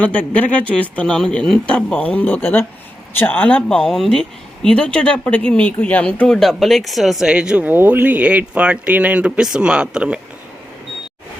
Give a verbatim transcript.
దగ్గరగా చూస్తున్నాను, ఎంత బాగుందో కదా, చాలా బాగుంది. ఇది వచ్చేటప్పటికి మీకు ఎం two double XL size only eight forty nine rupees మాత్రమే.